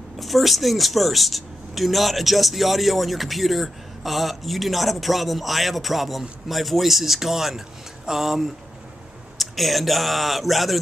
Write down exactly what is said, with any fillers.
First things first, do not adjust the audio on your computer. Uh, you do not have a problem. I have a problem. My voice is gone. Um, and uh, rather